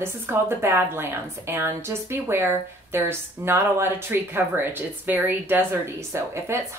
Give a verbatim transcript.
This is called the Badlands, and just beware, there's not a lot of tree coverage. It's very deserty, so if it's